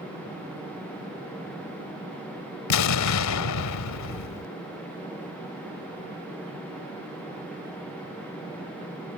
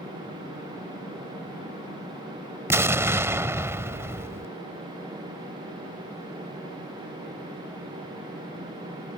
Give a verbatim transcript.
(no speech)